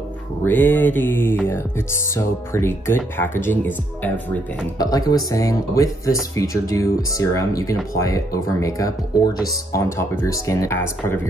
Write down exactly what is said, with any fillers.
Pretty. It's so pretty. Good packaging is everything. But like I was saying, with this Future Dew serum, you can apply it over makeup or just on top of your skin as part of your